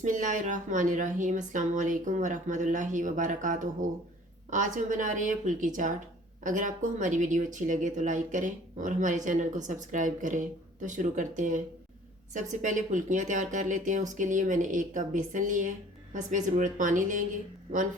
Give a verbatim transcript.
बिस्मिल्लाहिर्रहमानिर्रहीम अस्सलाम वालेकुम वरहमतुल्लाहि वबरकातुहू। आज हम बना रहे हैं फुल्की चाट। अगर आपको हमारी वीडियो अच्छी लगे तो लाइक करें और हमारे चैनल को सब्सक्राइब करें। तो शुरू करते हैं। सबसे पहले फुल्कियाँ तैयार कर लेते हैं। उसके लिए मैंने एक कप बेसन लिया है। बस पे ज़रूरत पानी लेंगे। वन